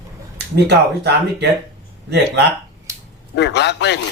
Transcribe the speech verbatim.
มีเก้ามีสามมีเจ็ดเลขลักเลขลักเลยนี่